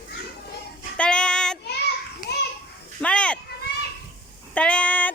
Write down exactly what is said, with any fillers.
तळ्यात मळ्यात तळ्यात